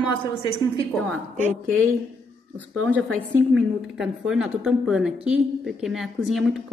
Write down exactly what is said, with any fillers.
Mostra pra vocês como ficou. Então, ó, okay? Coloquei os pães, já faz cinco minutos que tá no forno, ó, tô tampando aqui, porque minha cozinha é muito